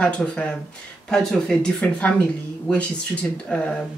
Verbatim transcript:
part of a part of a different family where she's treated um,